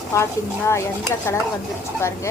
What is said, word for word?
பார்த்தீங்களா எந்த கலர் வந்துருச்சு பாருங்கள்.